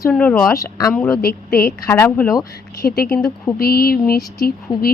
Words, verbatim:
শূন্য রস। আমগুলো দেখতে খারাপ হলেও খেতে কিন্তু খুবই মিষ্টি, খুবই